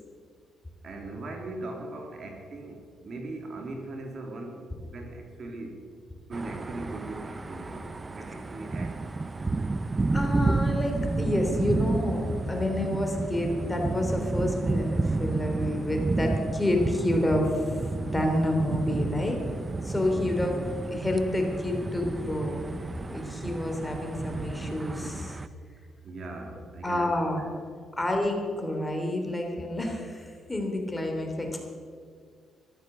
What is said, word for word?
And while we talk about acting, maybe Amir Khan is the one who can actually, who is actually good with his role, who can actually act. Uh, like, yes, you know, when I was kid, that was the first film with that kid. He would have done a movie, right? So he would have helped the kid to grow. He was having some issues. Yeah, I can understand. Ah, I cried like in, in the climax. Like